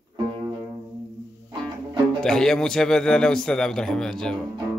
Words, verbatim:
تحية متبادلة أستاذ عبد الرحمن جابر.